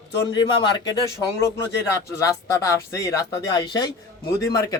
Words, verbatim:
চন্দ্রিমা মার্কেটের সংলগ্ন যে রাস্তাটা আসছে এই রাস্তা দিয়ে আইসাই মুদি মার্কেট